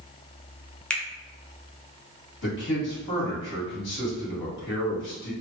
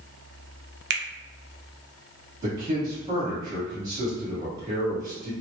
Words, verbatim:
The kids' furniture consisted of a pair of st-